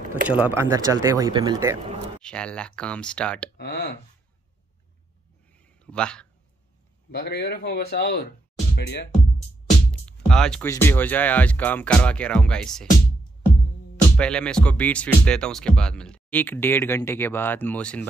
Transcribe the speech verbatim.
तो चलो अब अंदर चलते हैं, वहीं पे मिलते हैं इंशाल्लाह। काम स्टार्ट। हाँ वाह बस और बढ़िया। आज कुछ भी हो जाए, आज काम करवा के रहूंगा इससे। तो पहले मैं इसको बीट्स फीट्स देता हूँ, उसके बाद मिलते। एक डेढ़ घंटे के बाद मोहसिन